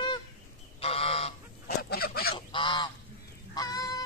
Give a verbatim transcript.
(no speech)